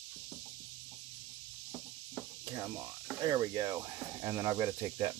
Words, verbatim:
Come on. There we go. And then I've got to take that